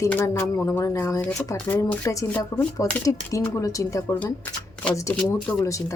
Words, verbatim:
তিনবার নাম মনে মনে নেওয়া হয়ে গেছে। পার্টনারের মুখটাই চিন্তা করবেন, পজিটিভ দিনগুলো চিন্তা করবেন, পজিটিভ মুহূর্তগুলো চিন্তা